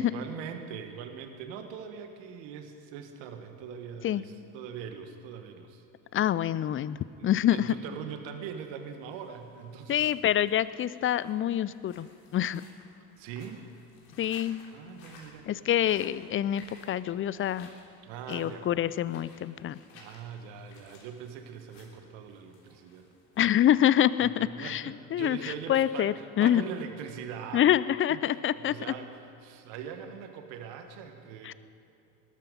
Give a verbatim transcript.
Igualmente, igualmente. No, todavía aquí es, es tarde, todavía Sí. hay, todavía hay luz, todavía hay luz. Ah, bueno, bueno. Y en tu terruño también es la misma hora, Sí, entonces, pero ya aquí está muy oscuro. ¿sí? Sí, Ah, ya, ya, ya. es que en época lluviosa eh, Ah, oscurece muy temprano. ah, ya, ya. Yo pensé que les habían cortado la electricidad. Yo dije, oye, pues Puede pa- ser. paguen la electricidad. O sea, ahí hagan una cooperacha entre.